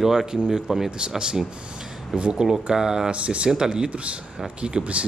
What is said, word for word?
Aqui no meu equipamento assim, eu vou colocar sessenta litros aqui que eu preciso